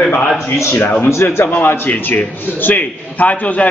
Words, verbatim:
会把它举起来，我们是这样办法解决，所以它就在。